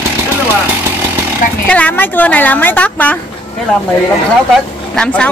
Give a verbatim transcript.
Cái lam mấy cưa này là mấy tấc ba? Cái lam này năm sáu tấc. năm sáu